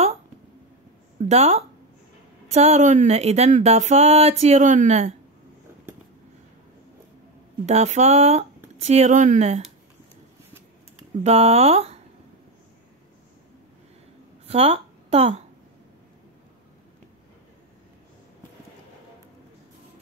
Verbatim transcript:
دفتر إذن دفاتر دفاتر با خط